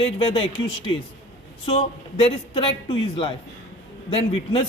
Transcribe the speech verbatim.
where the accused stays. So there is threat to his life. Then witness